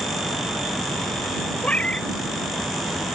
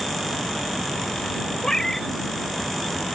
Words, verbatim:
(no speech)